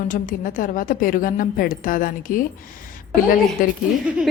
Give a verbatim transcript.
కొంచెం తిన్న తర్వాత పెరుగన్నం పెడతా దానికి పిల్లలిద్దరికి